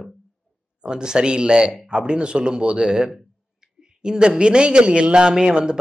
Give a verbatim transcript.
வந்து சரியில்லை அப்படின்னு சொல்லும்போது இந்த வினைகள் எல்லாமே வந்து